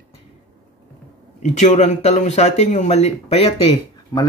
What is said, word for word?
itsura ng talong sa atin yung mali, payat eh.